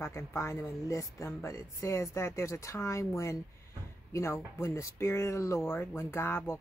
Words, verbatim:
I can find them and list them, but it says that there's a time when, you know, when the Spirit of the Lord, when God will